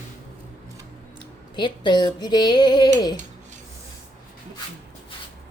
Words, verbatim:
เพชรเติบอยู่เด้